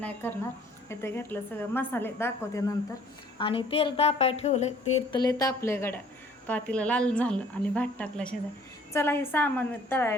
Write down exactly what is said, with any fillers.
नाही करणार. इथं घेतलं सगळं मसाले दाखवते नंतर. आणि तेल तापाय ठेवलं, तेल तले तापलं गड्या, पातीला लाल झालं आणि भात टाकला शिजाय. चला हे सामान तळाय